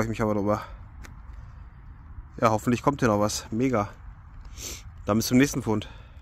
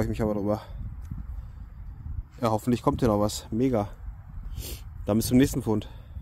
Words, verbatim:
Ich mich aber drüber. Ja, hoffentlich kommt hier noch was. Mega. Dann bis zum nächsten Fund.